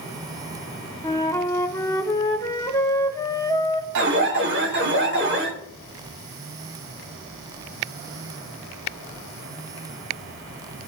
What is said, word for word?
(no speech)